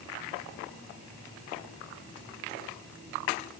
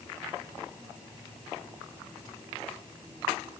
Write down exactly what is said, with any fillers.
(no speech)